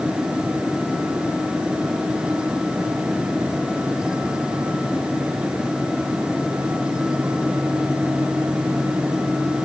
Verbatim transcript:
(no speech)